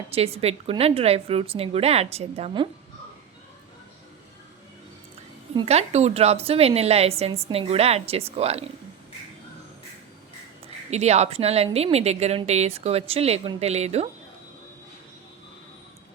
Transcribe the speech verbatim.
చేసి పెట్టుకున్న డ్రై ఫ్రూట్స్ని కూడా యాడ్ చేద్దాము. ఇంకా టూ డ్రాప్స్ వెనిలా ఎసెన్స్ని కూడా యాడ్ చేసుకోవాలి. ఇది ఆప్షనల్ అండి, మీ దగ్గర ఉంటే వేసుకోవచ్చు, లేకుంటే లేదు.